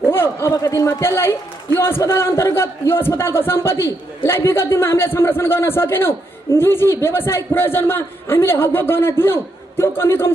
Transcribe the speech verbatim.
हो अबका दिनमा त्यसलाई यो अस्पताल अन्तर्गत यो अस्पतालको सम्पत्तिलाई विगत दिनमा हामीले संरक्षण गर्न सकेनौं निजी व्यावसायिक प्रयोजनमा हामीले हकभोग गर्न दियौं त्यो कमी कम